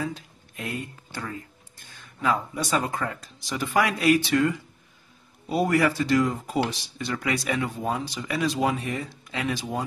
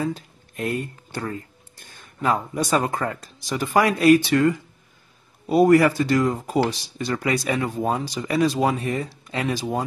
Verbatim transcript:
and A three. Now let's have a crack. So to find A two, all we have to do, of course, is replace n of one. So if n is one here, n is one.